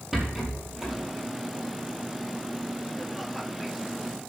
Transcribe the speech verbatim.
(no speech)